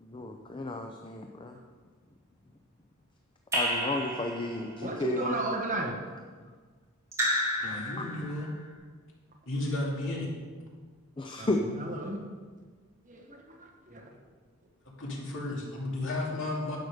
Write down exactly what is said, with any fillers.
Do a green eye scene, bro. I'd be wrong if I gave you T K. What you doing overnight? Yeah, you can do it. You just gotta be in it. Hello. Yeah. I'll put you first. I'm gonna do half of my